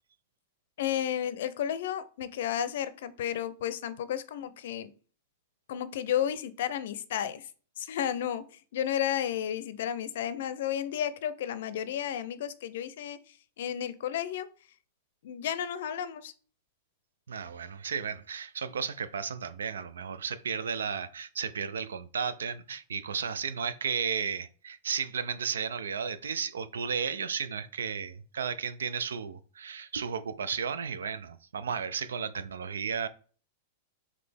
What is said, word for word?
Eh, el colegio me quedaba cerca, pero, pues, tampoco es como que como que yo visitara amistades. O sea, no, yo no era de visitar amistades, más hoy en día creo que la mayoría de amigos que yo hice en el colegio, ya no nos hablamos. Ah, bueno, sí, bueno, son cosas que pasan también, a lo mejor se pierde la, se pierde el contacto en- y cosas así, no es que simplemente se hayan olvidado de ti si- o tú de ellos, sino es que cada quien tiene su, sus ocupaciones y bueno, vamos a ver si con la tecnología